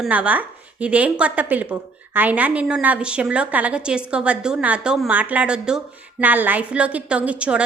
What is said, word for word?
ఉన్నావా? ఇదేం కొత్త పిలుపు? అయినా నిన్ను నా విషయంలో కలగ చేసుకోవద్దు, నాతో మాట్లాడొద్దు, నా లైఫ్లోకి తొంగి చూడ